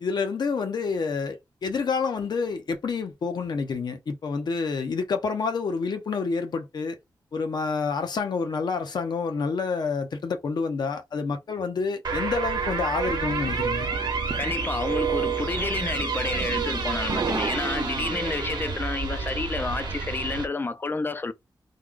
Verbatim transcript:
இதுல இருந்து வந்து எதிர்காலம் வந்து எப்படி போகும்னு நினைக்கிறீங்க? இப்ப வந்து இதுக்கப்புறமாவது ஒரு விழிப்புணர்வு ஏற்பட்டு, ஒரு ம அரசாங்கம் ஒரு நல்ல அரசாங்கம் ஒரு நல்ல திட்டத்த கொண்டு வந்தா, அது மக்கள் வந்து எந்த அளவுக்கு வந்து ஆதரிக்கணும்னு நினைக்கிறீங்க? கண்டிப்பா. அவங்களுக்கு ஒரு புரிதலின் அடிப்படையில எடுத்துட்டு போனால் மட்டுமே. ஏன்னா, திடீர்னு இந்த விஷயத்த எடுத்தோம்னா, இவன் சரியில்ல, இவன் ஆட்சி சரியில்லன்றத மக்களும் தான் சொல்லுவாங்க.